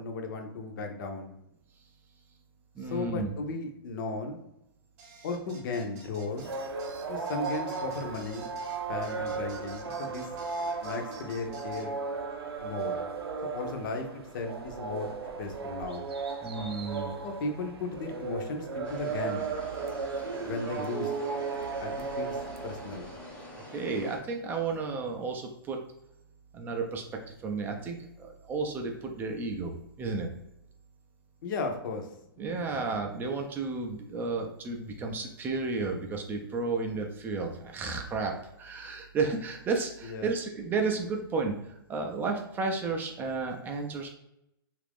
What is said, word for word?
nobody want to back down. So, but to be known or to gain reward, so some games offer money, fame, and ranking. So this makes player care more. So also life itself is more stressful now. Mm. So people put their emotions into the game when they lose, and it feels personal. Okay, I think I want to also put another perspective from me. I think uh, also they put their ego, isn't it? Yeah, of course. Yeah, they want to uh, to become superior because they pro in that field. Crap. that's Yeah. that's that is a good point. Uh, life pressures uh, enters